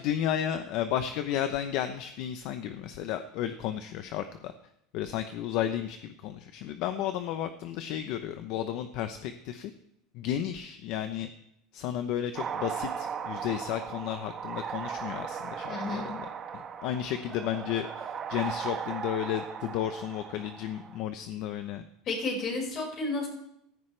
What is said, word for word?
dünyaya başka bir yerden gelmiş bir insan gibi mesela öyle konuşuyor şarkıda. Böyle sanki bir uzaylıymış gibi konuşuyor. Şimdi ben bu adama baktığımda şeyi görüyorum. Bu adamın perspektifi geniş. Yani sana böyle çok basit, yüzeysel konular hakkında konuşmuyor aslında şarkılarında. Aynı şekilde bence Janis Joplin de öyle, The Doors'un vokali Jim Morrison da öyle. Peki Janis Joplin nasıl